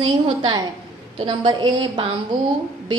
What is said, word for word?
नहीं होता है। तो नंबर ए बाम्बू, बी